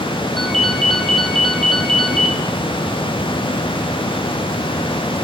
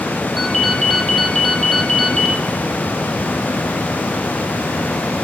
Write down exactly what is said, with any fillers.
(no speech)